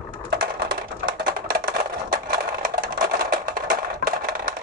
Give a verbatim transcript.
(no speech)